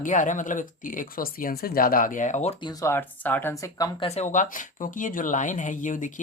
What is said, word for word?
आगे आ रहा है, मतलब एक सौ अस्सी अंश से ज़्यादा आ गया है। और तीन सौ साठ अंश से कम कैसे होगा, क्योंकि ये जो लाइन है ये देखिए